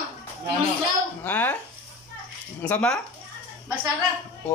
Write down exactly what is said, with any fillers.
Ha? Ang sama? Masarap.